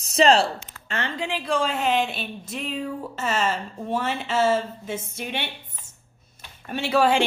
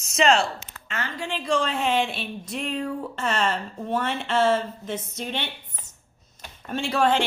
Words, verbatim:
So I'm going to go ahead and do um, one of the students. I'm going to go ahead and